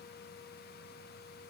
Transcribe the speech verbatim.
(no speech)